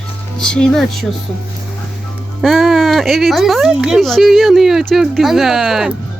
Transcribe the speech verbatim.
şeyini açıyorsun. Aa, evet anne, bak ışığı yanıyor çok güzel. Anne,